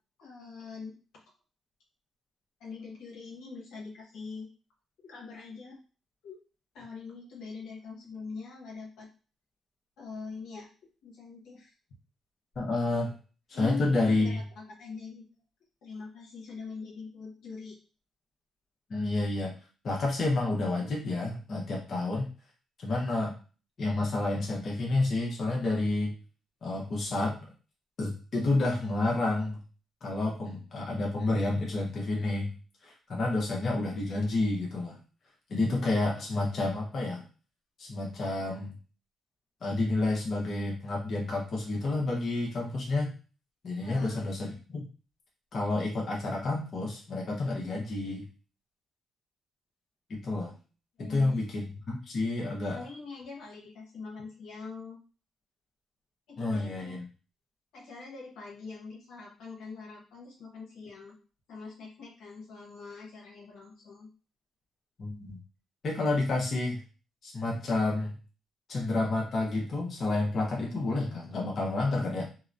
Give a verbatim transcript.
Eee, tadi dari teori ini bisa dikasih kabar aja, tahun ini tuh beda dari tahun sebelumnya, nggak dapat uh, ini ya insentif. Uh, soalnya tuh dari dapat pangkat aja gitu. Terima kasih sudah menjadi juri. Iya iya, plakat sih emang udah wajib ya uh, tiap tahun. Cuman uh, yang masalah insentif ini sih, soalnya dari uh, pusat uh, itu udah melarang kalau pem, uh, ada pemberian insentif ini, karena dosennya udah digaji gitu loh. Jadi itu kayak semacam apa ya, semacam uh, dinilai sebagai pengabdian kampus gitu lah bagi kampusnya. Jadinya hmm. dosen-dosen itu kalau ikut acara kampus mereka tuh nggak digaji. Itu loh, itu yang bikin sih agak. Paling ini aja kali dikasih makan siang. Eh, oh iya iya. Acara dari pagi yang sarapan kan sarapan terus makan siang sama snack-snack kan selama acaranya berlangsung. Hmm. Tapi kalau dikasih semacam cenderamata gitu selain plakat itu boleh kan? Nggak bakal melanggar kan ya?